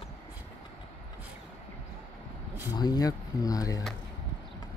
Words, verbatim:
Manyak bunlar ya.